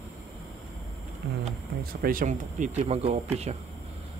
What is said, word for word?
Hmm, may sakay siyang titi, mag-o-office siya.